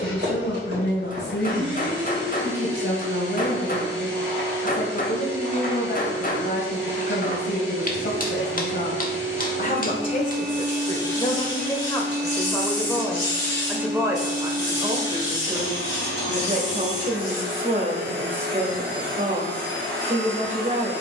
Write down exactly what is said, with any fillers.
He was not alone.